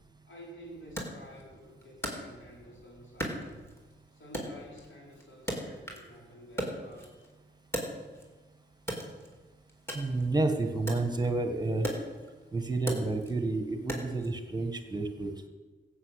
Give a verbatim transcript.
I think the sky would get and the sunshine, sunrise and the sunset would happen very Mm, Yes, if humans ever uh, visited Mercury, it would be such a strange place to explore.